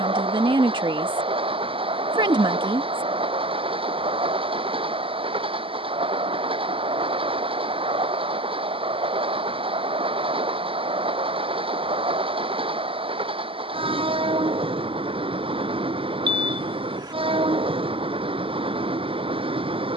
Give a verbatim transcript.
of banana trees. Friend monkeys.